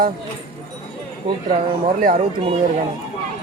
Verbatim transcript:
கூப்பிட்றாங்க. முரளி அறுபத்தி மூணு பேர் இருக்காங்க.